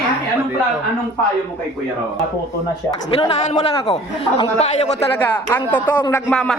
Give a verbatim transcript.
Anong, plan, anong payo mo kay Kuya Ron? Matuto na siya. Pinunahan mo lang ako. Ang payo ko talaga, ang totoong nagmamahal.